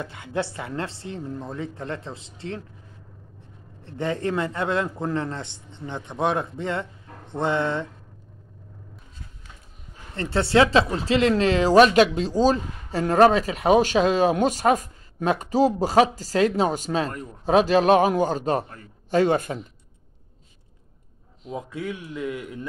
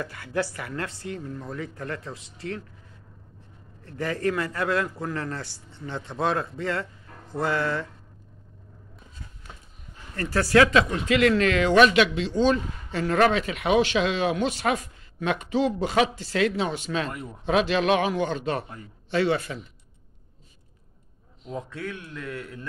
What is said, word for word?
تحدثت عن نفسي من مواليد ثلاثة وستين، دائما أبدا كنا نتبارك بها. و انت سيادتك قلت لي ان والدك بيقول ان رابعة الحواوشة هي مصحف مكتوب بخط سيدنا عثمان أيوة. رضي الله عنه وارضاه. ايوه ايوه يا فندم. وقيل